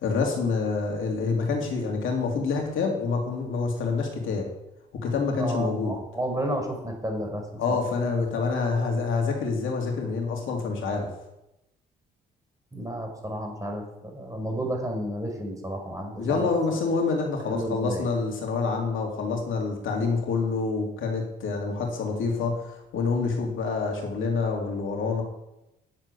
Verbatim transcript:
الرسم آه، ال- ما كانش يعني، كان المفروض لها كتاب وما كن- ما استلمناش كتاب، والكتاب ما كانش اه، موجود. عمرنا ما شفنا كتاب للرسم اه، صراحة. فانا طب انا هذا- هذاكر ازاي وهذاكر منين اصلا، فمش عارف. لا بصراحة مش عارف، الموضوع ده كان رخم بصراحة، محدش يلا، عارف بس المهم ان احنا خلاص يحله ازاي. خلصنا الثانويه العامه وخلصنا التعليم كله، وكانت يعني محادثه لطيفه، ونقوم نشوف بقى شغلنا واللي ورانا.